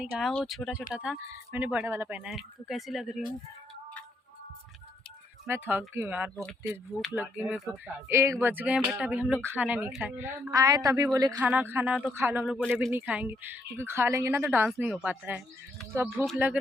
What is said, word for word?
कहा वो छोटा छोटा था, मैंने बड़ा वाला पहना है। तो कैसी लग रही हूँ? मैं थक गई हूँ यार, बहुत तेज भूख लग गई मेरे को। एक बज गए हैं बट अभी हम लोग खाना नहीं खाए। आए तभी बोले खाना खाना तो खा लो, हम लोग बोले भी नहीं खाएंगे क्योंकि खा लेंगे ना तो डांस नहीं हो पाता है। तो अब भूख लग